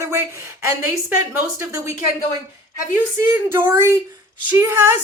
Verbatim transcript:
way. And they spent most of the weekend going, have you seen Dory? She has